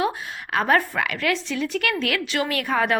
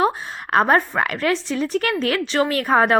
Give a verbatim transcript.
আবার fried rice chilli chicken দিয়ে জমিয়ে খাওয়া দাওয়া